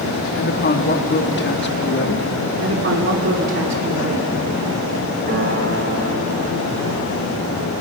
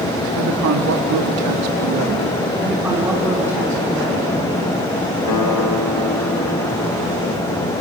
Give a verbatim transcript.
And upon what will the tax be levied? And upon what will the tax be levied?